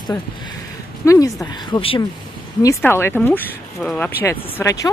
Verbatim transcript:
Ну, не знаю. В общем, не стал это муж, общается с врачом.